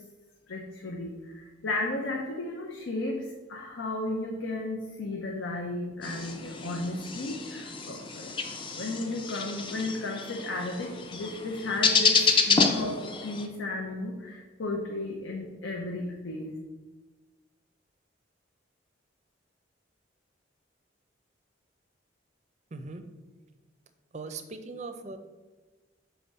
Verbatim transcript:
spiritually. Language actually, you know, shapes how you can see the life, and honestly, uh, when you come when it comes in Arabic, this this has this feeling of peace and you know poetry in every phrase. Mm-hmm. Uh, speaking of uh,